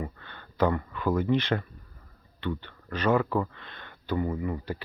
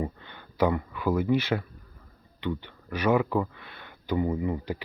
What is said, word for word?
Там холодніше, тут жарко, тому ну, таке